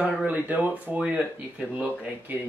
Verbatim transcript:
don't really do it for you, you can look at getting